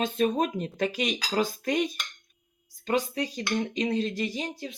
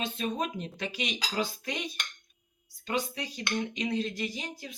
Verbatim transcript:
Сьогодні такий простий, з простих інгредієнтів